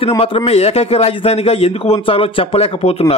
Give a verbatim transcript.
మాత్రమే ఏకైక రాజధానిగా ఎందుకు ఉంచాలో చెప్పలేకపోతున్నారు.